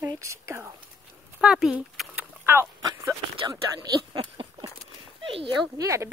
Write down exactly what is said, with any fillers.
Where'd she go? Poppy. Ow, something jumped on me. Hey, you. You got a